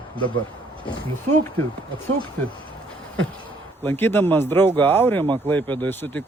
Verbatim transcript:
dabar. Nusukti, atsukti. Lankydamas draugą Aurimą Klaipėdoje sutikau